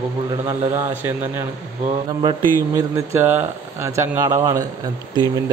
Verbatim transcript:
അപ്പോൾ പുള്ളിയുടെ നല്ലൊരു ആശയം തന്നെയാണ്. ഇപ്പോൾ നമ്മുടെ ടീം ഇരുന്നിച്ച ചങ്ങാടമാണ് ടീമിൻ്റെ